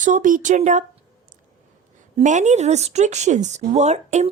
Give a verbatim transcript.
so beaten up. Many restrictions were imposed